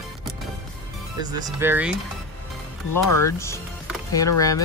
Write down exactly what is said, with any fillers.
is this very large panoramic